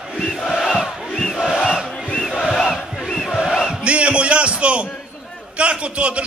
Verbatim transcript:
Nije mu jasno kako to država